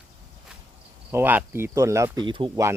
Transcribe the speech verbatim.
เพราะว่าตีต้นแล้วตีทุกวัน